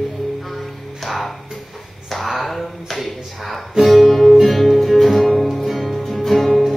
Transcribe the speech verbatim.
ครับสามสี่ช้า